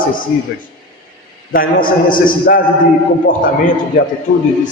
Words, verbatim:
acessíveis, das nossas necessidades de comportamento, de atitude, de